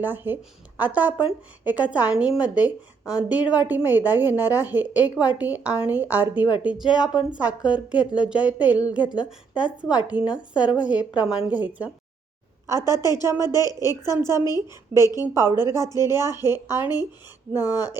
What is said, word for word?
आहे। आता आपण एका चाळणीमध्ये दीड वाटी मैदा घेणार आहे, एक वाटी आणि अर्धी वाटी जे आपण साखर घेतलं, जे तेल घेतलं त्याच वाटीनं सर्व हे प्रमाण घ्यायचं। आता त्याच्यामध्ये एक चमचा मी बेकिंग पावडर घातलेली आहे आणि